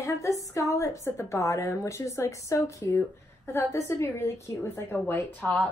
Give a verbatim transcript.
I have the scallops at the bottom, which is like so cute. I thought this would be really cute with like a white top.